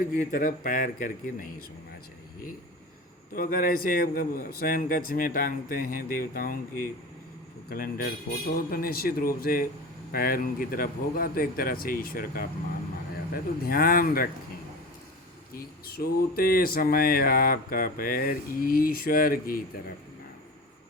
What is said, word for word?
की तरफ पैर करके नहीं सोना चाहिए। तो अगर ऐसे शयन कक्ष में टांगते हैं देवताओं की कैलेंडर फोटो, तो निश्चित रूप से पैर उनकी तरफ होगा, तो एक तरह से ईश्वर का अपमान माना जाता है। तो ध्यान रखें कि सोते समय आपका पैर ईश्वर की तरफ